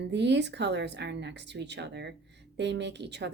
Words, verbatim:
These colors are next to each other. They make each other